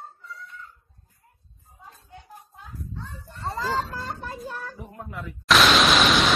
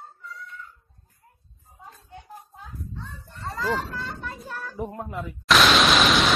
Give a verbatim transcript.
Duh, duh mah narik.